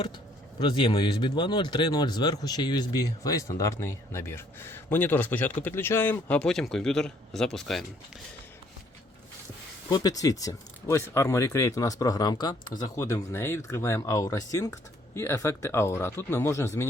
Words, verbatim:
Роз'єми ю ес бі два нуль, три нуль, зверху ще ю ес бі, весь стандартний набір. Монітор спочатку підключаємо, а потім комп'ютер запускаємо. По підсвітці. Ось Armoury Crate у нас програмка. Заходимо в неї, відкриваємо Aura Sync і ефекти Aura. Тут ми можемо змінити